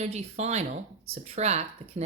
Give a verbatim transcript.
energy final, subtract the kinetic